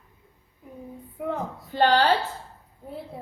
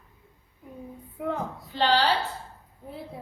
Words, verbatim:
Flood. Flood. With